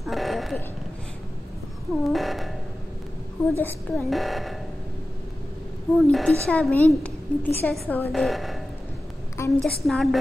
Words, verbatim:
Okay, okay. Who, who just went? Oh, Nitisha went. Nitisha saw it. I'm just not